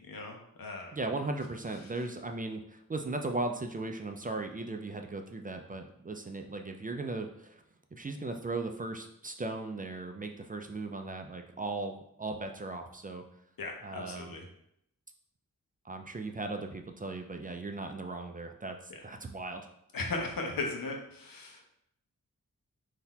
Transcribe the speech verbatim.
You know? Uh Yeah, one hundred percent. There's I mean, listen, that's a wild situation. I'm sorry either of you had to go through that, but listen, it like if you're gonna if she's gonna throw the first stone there, make the first move on that, like all all bets are off. So Yeah, um absolutely. I'm sure you've had other people tell you, but yeah, you're not in the wrong there. That's Yeah. that's wild. Isn't it?